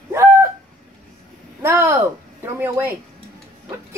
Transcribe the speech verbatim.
No! Throw me away.